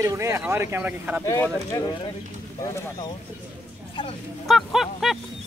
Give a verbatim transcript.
हमारे कैमरा की खराब